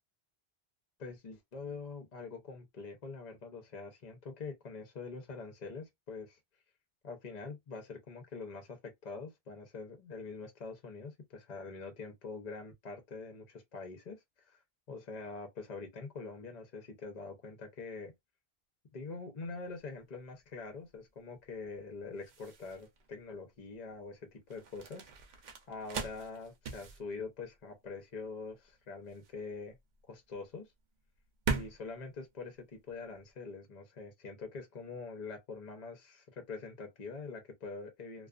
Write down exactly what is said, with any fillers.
Pues yo lo veo algo complejo, la verdad. O sea, siento que con eso de los aranceles, pues al final va a ser como que los más afectados van a ser el mismo Estados Unidos y pues al mismo tiempo gran parte de muchos países. O sea, pues ahorita en Colombia, no sé si te has dado cuenta que, digo, uno de los ejemplos más claros es como que el, el exportar tecnología o ese tipo de cosas. Ahora se ha subido pues a precios realmente costosos y solamente es por ese tipo de aranceles, no sé, siento que es como la forma más representativa de la que puedo evidenciar